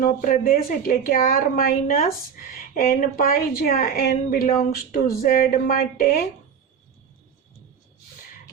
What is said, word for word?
નો પ્રદેશ એટલે કે R minus N પાઈ, જ્યાં એન બિલોંગ્સ ટુ ઝેડ માટે